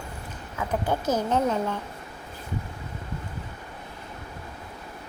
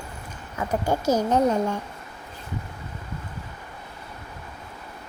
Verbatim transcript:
അതൊക്കെ കിണലല്ലേ.